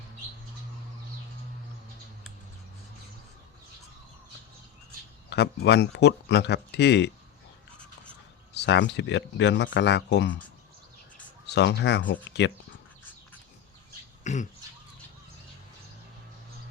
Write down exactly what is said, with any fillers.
ครับวันพุธนะครับที่สามสิบเอ็ดเดือนมกราคมสองห้าหกเจ็ด